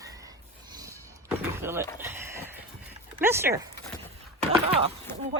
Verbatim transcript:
Feel it. Mister, fuck off.